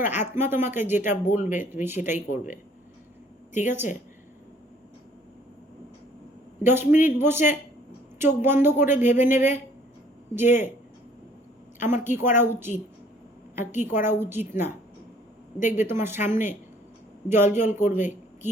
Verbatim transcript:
আত্মা তোমাকে যেটা বলবে তুমি সেটাই করবে, ঠিক আছে? দশ মিনিট বসে চোখ বন্ধ করে ভেবে নেবে যে আমার কি করা উচিত আর কি করা উচিত না। দেখবে তোমার সামনে জল জল করবে